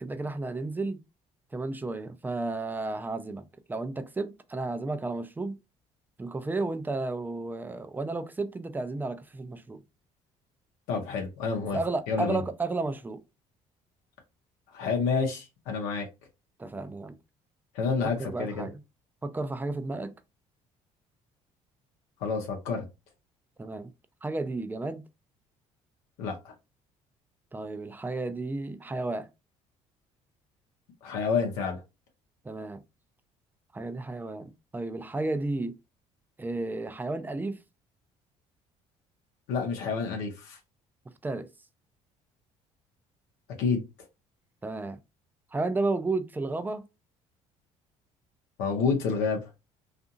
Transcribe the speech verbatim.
كده كده احنا هننزل كمان شوية، فهعزمك لو انت كسبت، انا هعزمك على مشروب في الكافيه، وانت و... وانا لو كسبت انت تعزمني على كافيه في المشروب. طب حلو، انا بس موافق، اغلى يلا بينا. اغلى اغلى مشروب. ح- ماشي انا معاك. اتفقنا، يلا. انا اللي فكر هكسب بقى كده في حاجة. كده. فكر في حاجة في دماغك. خلاص فكرت. تمام. الحاجة دي جماد؟ لا. طيب الحاجة دي حيوان؟ حيوان فعلا. تمام. الحاجة دي حيوان. طيب الحاجة دي آه، حيوان أليف؟ لا مش حيوان أليف. مفترس؟ أكيد. تمام. الحيوان ده موجود في الغابة؟ موجود في الغابة.